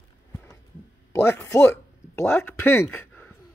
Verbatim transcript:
Blackfoot, Blackpink.